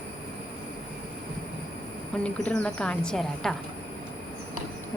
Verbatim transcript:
ഉണ്ണിക്കുട്ടനൊന്ന് കാണിച്ചു തരാം കേട്ടോ.